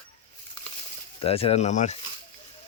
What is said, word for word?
তাছাড়া নামার